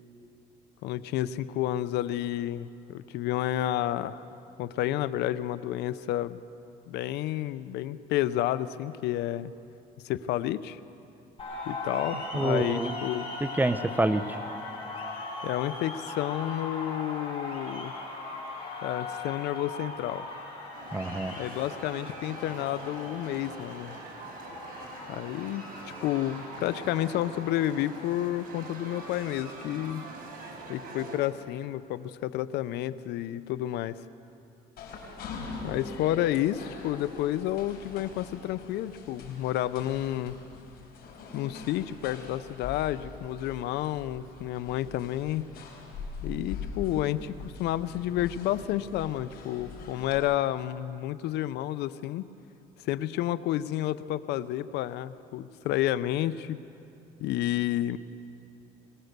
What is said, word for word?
quando eu tinha cinco anos ali, eu tive uma... contraí, na verdade, uma doença bem, bem pesada, assim, que é encefalite e tal. Oh, aí, tipo... O que é encefalite? É uma infecção no é, sistema nervoso central. Uhum. Aí, basicamente, fiquei internado um mês, mano. Aí, tipo, praticamente só sobrevivi por conta do meu pai mesmo, que... Ele foi pra cima pra buscar tratamento e tudo mais. Mas fora isso, tipo, depois eu tive uma infância tranquila, tipo, morava num, num sítio perto da cidade, com meus irmãos, minha mãe também. E, tipo, a gente costumava se divertir bastante lá, mano. Tipo, como era muitos irmãos, assim, sempre tinha uma coisinha ou outra pra fazer, pra tipo, distrair a mente. E...